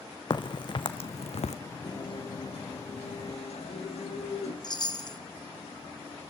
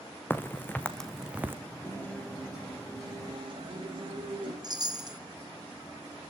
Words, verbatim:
(no speech)